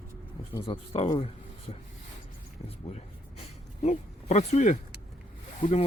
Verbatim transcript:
Ось назад вставили, все, не зборі. Ну, працює. Будемо